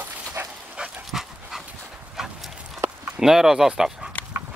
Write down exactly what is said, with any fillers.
Nero, zostaw.